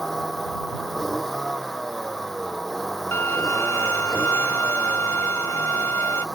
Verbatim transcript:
(no speech)